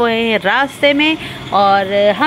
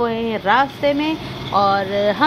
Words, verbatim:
रास्ते में और हम